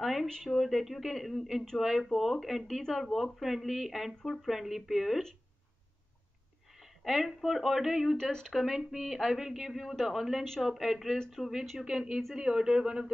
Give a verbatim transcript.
I'm sure that you can en- enjoy walk, and these are walk friendly and food friendly pairs. And for order, you just comment me. I will give you the online shop address through which you can easily order one of the